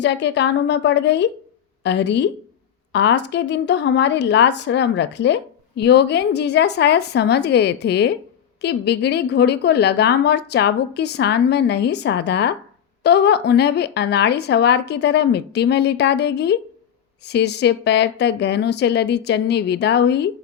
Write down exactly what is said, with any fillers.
जाके कानों में पड़ गई, अरे आज के दिन तो हमारी लाज शर्म रख ले। योगेन जीजा शायद समझ गए थे कि बिगड़ी घोड़ी को लगाम और चाबुक की शान में नहीं साधा तो वह उन्हें भी अनाड़ी सवार की तरह मिट्टी में लिटा देगी। सिर से पैर तक गहनों से लदी चन्नी विदा हुई।